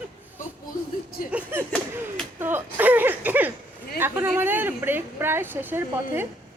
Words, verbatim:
তো এখন আমাদের ব্রেক প্রায় শেষের পথে।